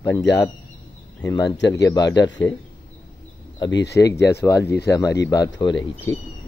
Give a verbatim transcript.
पंजाब हिमाचल के बॉर्डर से अभिषेक जायसवाल जी से हमारी बात हो रही थी।